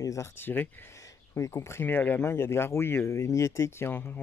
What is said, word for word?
les a retirés. Vous les comprimés à la main, il y a de la rouille émiettée qui en